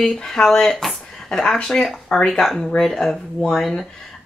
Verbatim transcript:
palettes. I've actually already gotten rid of one